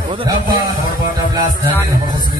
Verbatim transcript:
dua belas dari nomor sembilan.